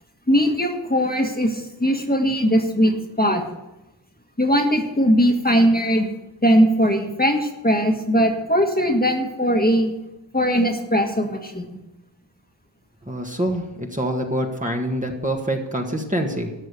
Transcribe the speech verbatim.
Medium coarse is usually the sweet spot. You want it to be finer than for a French press, but coarser than for a for an espresso machine. Uh, so it's all about finding that perfect consistency.